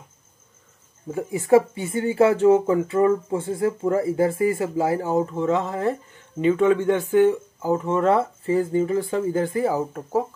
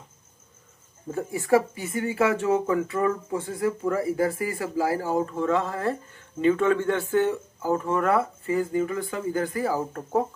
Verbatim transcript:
मतलब इसका पीसीबी का जो कंट्रोल प्रोसेस है पूरा इधर से ही सब लाइन आउट हो रहा है, न्यूट्रल भी इधर से आउट हो रहा, फेज न्यूट्रल सब इधर से आउट आपको